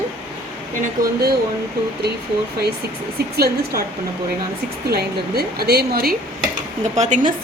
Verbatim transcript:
எனக்கு வந்து one two three four five six சிக்ஸ்லேருந்து start பண்ண போகிறேன் நான் சிக்ஸ்த் லைன்லேருந்து. அதே மாதிரி இங்கே பார்த்தீங்கன்னா